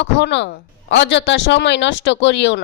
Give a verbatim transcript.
কখনো অযথা সময় নষ্ট করিও না।